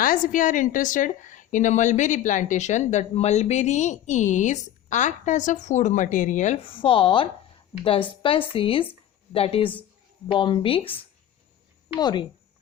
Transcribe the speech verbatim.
as we are interested in a mulberry plantation, that mulberry is act as a food material for the species that is Bombyx mori.